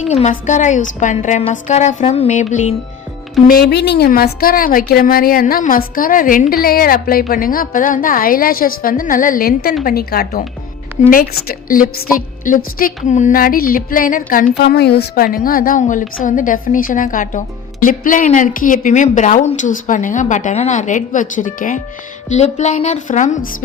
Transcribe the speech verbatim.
இங்கே mascara use பண்ணுறேன். Mascara from Maybelline. Maybe நீங்கள் மஸ்காரா வைக்கிற மாதிரியா இருந்தால் மஸ்காரா ரெண்டு லேயர் அப்ளை பண்ணுங்கள். அப்போ தான் வந்து ஐலாஷஸ் வந்து நல்லா லென்த்தன் பண்ணி காட்டும். Next lipstick. லிப்ஸ்டிக் முன்னாடி லிப் லைனர் கன்ஃபார்மாக யூஸ் பண்ணுங்கள். அதான் உங்கள் லிப்ஸை வந்து டெஃபினேஷனாக காட்டும். லிப் லைனருக்கு எப்பயுமே ப்ரௌன் சூஸ் பண்ணுங்கள். பட் ஆனால் நான் ரெட் வச்சுருக்கேன். Lip liner from